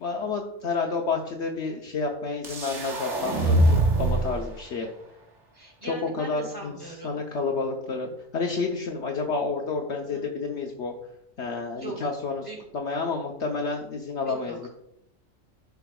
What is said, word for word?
Ba- Ama herhalde o bahçede bir şey yapmaya izin vermezler. Sanmıyorum. Kutlama tarzı bir şeye. Çok o Yani ben de kadar sanmıyorum. insana kalabalıkları. Hani şeyi düşündüm. Acaba orada organize edebilir miyiz bu e, nikah Yok. sonrası Ü- kutlamayı, ama muhtemelen izin Yok alamayız. yok.